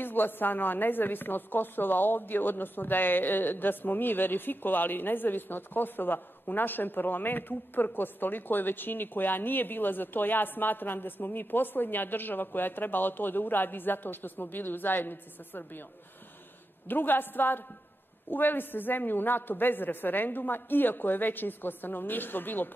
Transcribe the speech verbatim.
izglasana nezavisnost Kosova ovdje, odnosno da, je, da smo mi verifikovali nezavisnost Kosova u našem parlamentu uprkos tolikoj većini koja nije bila za to. Ja smatram da smo mi posljednja država koja je trebala to da uradi zato što smo bili u zajednici sa Srbijom. Druga stvar, uveli ste zemlju u NATO bez referenduma, iako je većinsko stanovništvo bilo